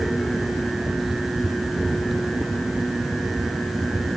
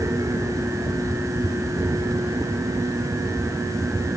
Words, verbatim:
(no speech)